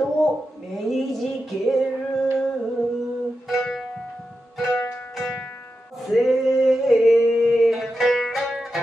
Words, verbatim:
と命じけるせ